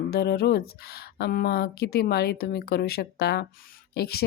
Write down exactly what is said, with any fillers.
दररोज किती माळी तुम्ही करू शकता. एकशे